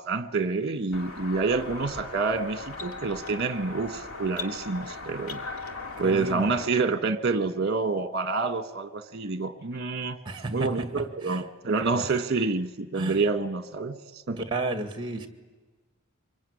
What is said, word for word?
bastante, ¿eh? Y, y hay algunos acá en México que los tienen, uff, cuidadísimos, pero pues aún así de repente los veo varados o algo así y digo, mmm, muy bonito, pero, pero no sé si, si tendría uno, ¿sabes? Claro, sí.